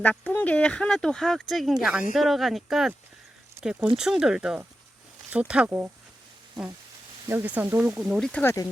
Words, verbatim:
나쁜 게 하나도 화학적인 게 안 들어가니까 이렇게 곤충들도 좋다고 어, 여기서 놀고 놀이터가 됐네.